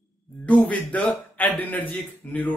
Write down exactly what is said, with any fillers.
do with the adrenergic neurotransmitter.